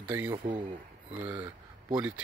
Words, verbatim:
ਦਹੀਂ ਉਹ ਪੋਲੀਥੀਨ